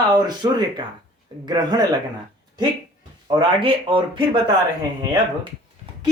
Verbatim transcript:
और सूर्य का ग्रहण लगना, ठीक। और आगे और फिर बता रहे हैं अब